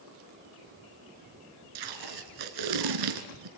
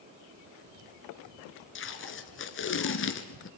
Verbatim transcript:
(no speech)